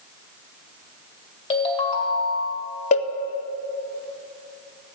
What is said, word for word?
(no speech)